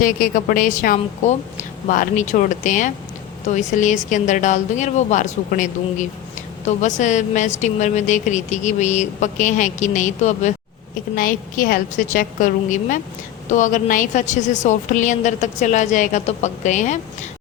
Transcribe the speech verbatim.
बच्चे के कपड़े शाम को बाहर नहीं छोड़ते हैं, तो इसलिए इसके अंदर डाल दूँगी और वो बाहर सूखने दूँगी। तो बस मैं स्टीमर में देख रही थी कि भाई पके हैं कि नहीं, तो अब एक नाइफ़ की हेल्प से चेक करूँगी मैं। तो अगर नाइफ़ अच्छे से सॉफ्टली अंदर तक चला जाएगा तो पक गए हैं।